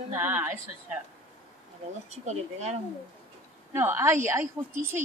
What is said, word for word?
No, eso ya. A los dos chicos le pegaron. No, hay, hay justicia.